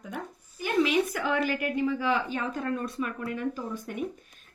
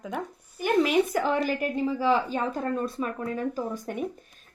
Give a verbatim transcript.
ಇಲ್ಲ mains related ನಿಮಗೆ ಯಾವ ಥರ ನೋಟ್ಸ್ ಮಾಡ್ಕೊಂಡೆ ನಾನು ತೋರಿಸ್ತೀನಿ.